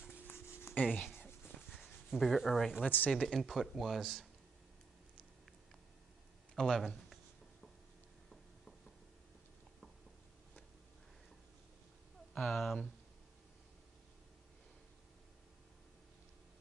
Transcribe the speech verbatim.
a bigger array. Let's say the input was eleven. Um,